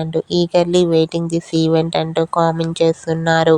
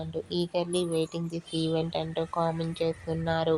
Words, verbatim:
అంటూ eagerly waiting this event అంటూ comment చేస్తున్నారు.